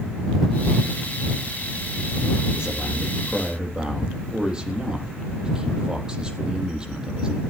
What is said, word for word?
Is Atlantic the cry of a bound, or is he not, to keep foxes for the amusement of his neighbors?